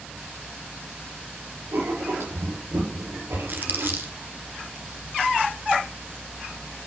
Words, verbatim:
(no speech)